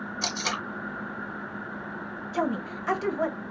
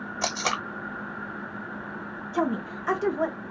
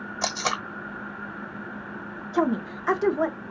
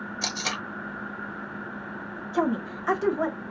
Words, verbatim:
Tell me, after what